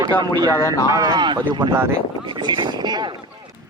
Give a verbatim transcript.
முடியாத நாளை பதிவு பண்ணுறாரு.